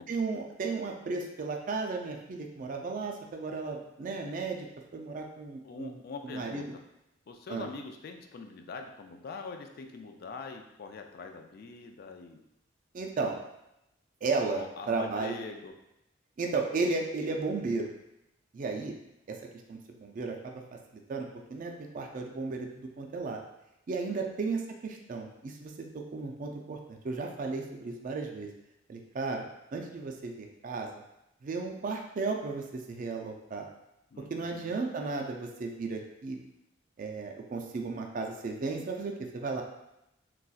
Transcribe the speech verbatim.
Tem um tem um apreço pela casa, minha filha que morava lá, só que agora ela, né, é médica, foi morar com com Um uma com o marido. pergunta, os seus Hã. amigos têm disponibilidade para mudar ou eles têm que mudar e correr atrás da vida e Então, ela arrumar trabalha emprego? então, ele é ele é bombeiro. E aí, essa questão de ser bombeiro acaba facilitando, porque, né, tem quartel de bombeiro em tudo quanto é lado. E ainda tem essa questão, isso você tocou num ponto importante, eu já falei sobre isso várias vezes. Falei: "Cara, antes de você ver casa, vê um quartel para você se realocar, porque não Uhum. adianta nada você vir aqui, eh, eu consigo uma casa, você vem, você vai fazer o quê? Você vai lá